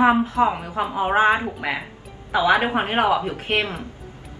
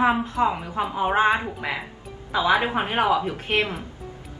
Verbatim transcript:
ความผ่องมีความออร่าถูกไหมแต่ว่าด้วยความที่เราอ่ะผิวเข้ม